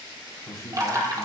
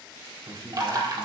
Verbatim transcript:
Proceed